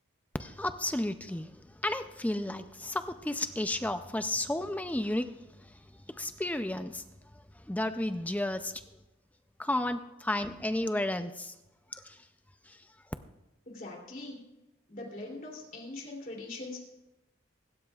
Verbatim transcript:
Absolutely. And I feel like Southeast Asia offers so many unique experience that we just can't find anywhere else. Exactly. The blend of ancient traditions